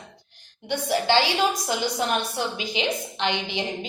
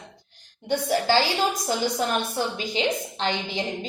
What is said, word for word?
This dilute solution also behaves ideally